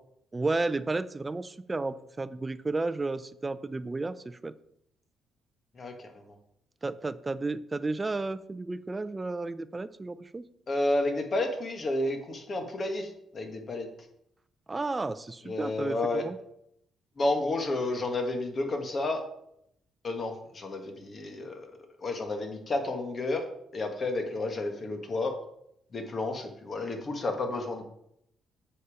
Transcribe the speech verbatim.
Ouais, les palettes, c'est vraiment super hein, pour faire du bricolage. euh, si t'es un peu débrouillard, c'est chouette. Ouais, carrément. T'as, t'as, t'as dé- t'as déjà euh, fait du bricolage euh, avec des palettes, ce genre de choses? Euh, avec des palettes, oui, j'avais construit un poulailler avec des palettes. Ah, c'est super, Euh, t'avais fait ouais, ouais. comment? Bah, en gros, je- j'en avais mis deux comme ça. Euh, non, j'en avais mis, euh, ouais, j'en avais mis quatre en longueur. Et après, avec le reste, j'avais fait le toit, des planches. Et puis voilà, les poules, ça n'a pas besoin d'eau.